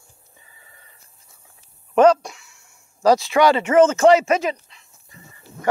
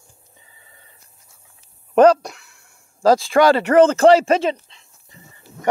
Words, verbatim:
Well, let's try to drill the clay pigeon.